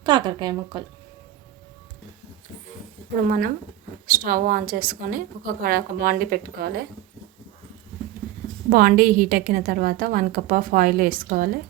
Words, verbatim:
కాకరకాయ ముక్కలు. ఇప్పుడు మనం స్టవ్ ఆన్ చేసుకొని ఒక ఒక బాండీ పెట్టుకోవాలి. బాండీ హీట్ ఎక్కిన తర్వాత వన్ కప్ ఆఫ్ ఆయిల్ వేసుకోవాలి.